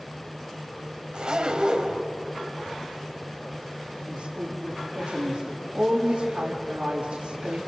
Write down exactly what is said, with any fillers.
Always characterized